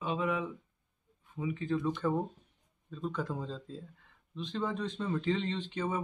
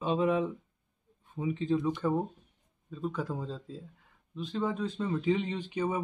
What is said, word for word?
Overall phone की जो look है वो बिल्कुल ख़त्म हो जाती है। दूसरी बात जो इसमें मटेरियल यूज़ किया हुआ है